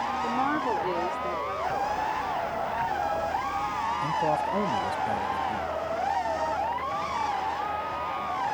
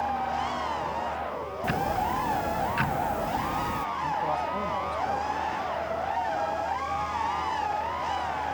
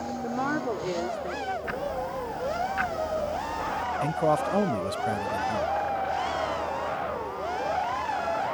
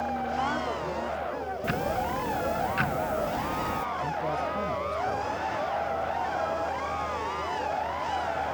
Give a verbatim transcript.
Incroft only was part of it.